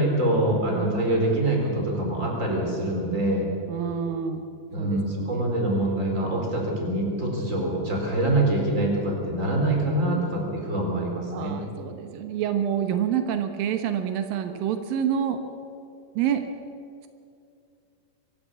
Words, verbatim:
ないと、あの、対応できないこととかもあったりはするので、うーん、そうでうん、そこすね。までの問題が起きた時に、突如、じゃあ帰らなきゃいけないとかってならないかなとかっていう不安もありますね。ああ、そうですよね。いや、もう世の中の経営者の皆さん共通のね、